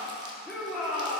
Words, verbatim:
(no speech)